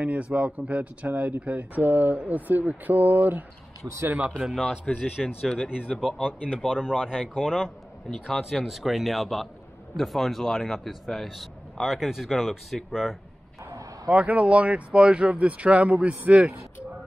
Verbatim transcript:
as well compared to ten eighty p. So let's hit record. We'll set him up in a nice position so that he's the in the bottom right hand corner, and you can't see on the screen now, but the phone's lighting up his face. I reckon this is gonna look sick, bro. I reckon a long exposure of this tram will be sick.